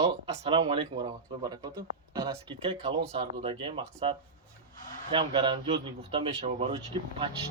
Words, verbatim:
Assalomu alaykum va rahmatullahi va barakatuh. Ana скидкаи калон сар додагии мақсад ям гарантиёз гуфта мешава барои чӣ ки пач